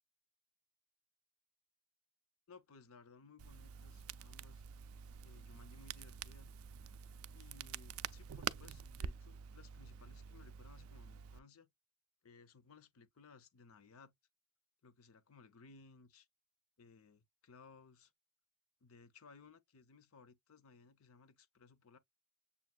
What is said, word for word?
No, pues la verdad muy bonitas ambas. Eh, Jumanji muy divertida. Y sí, por supuesto, de hecho, las principales que me recuerdan así como a mi infancia eh, son como las películas de Navidad, lo que será como el Grinch, eh, Klaus. De hecho, hay una que es de mis favoritas navideñas que se llama El Expreso Polar.